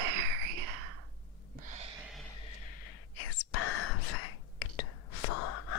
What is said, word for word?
area is perfect for